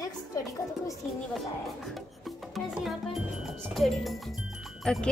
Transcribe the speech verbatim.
Study का तो कोई सीन नहीं बताया है। बस यहाँ पर स्टडी रूम। ओके